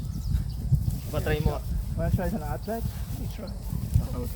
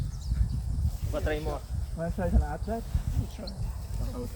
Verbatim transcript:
But try mo. Want to try some outside? Sure.